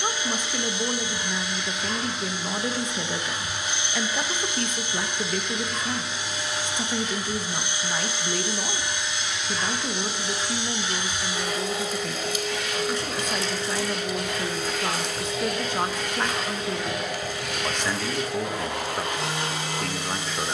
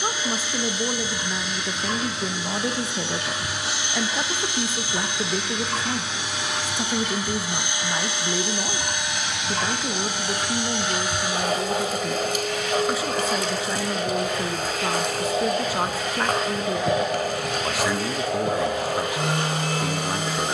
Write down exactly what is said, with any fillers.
Must kill a bow-legged man with a friendly grin nodded his head at them and cut off a piece of black tobacco with his hand, stuffing it into his mouth, knife, blade and all. He bowed a word to the three men rose and went over to the table, pushing aside the china bowl filled with glass to spread the chart flat on the table. By sending the whole head cut, being blank shot